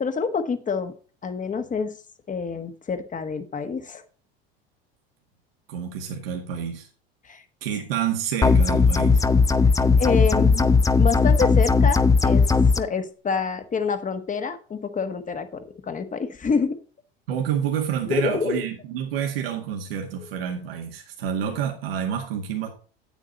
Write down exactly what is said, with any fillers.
pero solo un poquito, al menos es eh, cerca del país. ¿Cómo que cerca del país? ¿Qué tan cerca del país? Eh, bastante cerca, es, está, tiene una frontera, un poco de frontera con, con el país. Como que un poco de frontera. Oye, no puedes ir a un concierto fuera del país. ¿Estás loca? Además, ¿con quién vas?